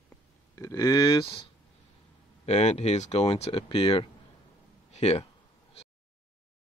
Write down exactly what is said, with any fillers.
It is, and he's going to appear here.